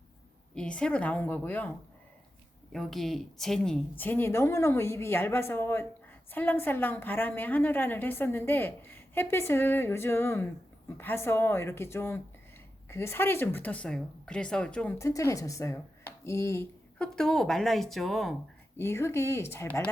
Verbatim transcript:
이 새로 나온 거고요. 여기 제니, 제니 너무너무 잎이 얇아서 살랑살랑 바람에 하늘하늘 했었는데 햇빛을 요즘 봐서 이렇게 좀 그 살이 좀 붙었어요. 그래서 좀 튼튼해졌어요. 이 흙도 말라있죠. 이 흙이 잘 말라